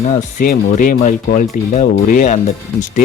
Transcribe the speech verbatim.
same ஒரே மாதிரி குவாலிட்டியில் ஒரே அந்த ஸ்டே